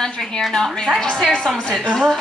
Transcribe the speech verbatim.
Sandra here, not really. Did I just hear someone say, ugh?